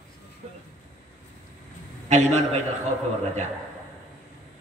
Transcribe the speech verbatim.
Al-iman bainal khawfi war raja.